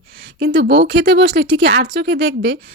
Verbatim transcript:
কিন্তু বউ খেতে বসলে ঠিকই আর চোখে দেখবে